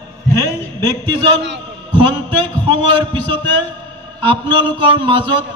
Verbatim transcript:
সেই ব্যক্তিজন খন্তেক সময়ৰ পিছতে আপোনালোকৰ মাজত